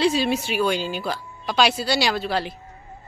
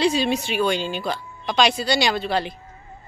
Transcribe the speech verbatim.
This is mystery oil ini kok. Papa isi tanya apa juga li?